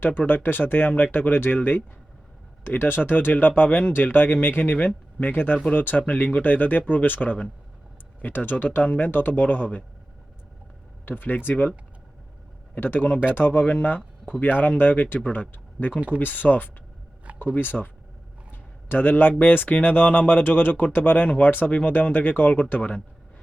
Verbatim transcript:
প্রত্যেকটা প্রোডাক্টের সাথে আমরা একটা করে জেল দেই। তো এটার সাথেও জেলটা পাবেন। জেলটা আগে মেখে নেবেন, মেখে তারপরে হচ্ছে আপনি লিঙ্গটা এটা দিয়ে প্রবেশ করাবেন। এটা যত টানবেন তত বড় হবে। এটা ফ্লেক্সিবল, এটাতে কোনো ব্যথাও পাবেন না, খুবই আরামদায়ক একটি প্রোডাক্ট। দেখুন খুবই সফট, খুবই সফট। যাদের লাগবে স্ক্রিনে দেওয়া নাম্বারে যোগাযোগ করতে পারেন, হোয়াটসঅ্যাপের মধ্যে আমাদেরকে কল করতে পারেন।